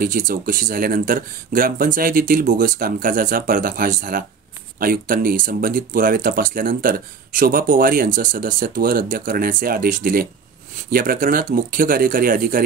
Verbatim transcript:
ची चौकशी झाल्यानंतर ग्रामपंचायतीतील बोगस कामकाजाचा पर्दाफाश झाला। आयुक्तांनी संबंधित पुरावे तपासल्यानंतर शोभा पवार यांचं सदस्यत्व रद्द करण्याचे आदेश दिले। या प्रकरणात मुख्य कार्यकारी अधिकारी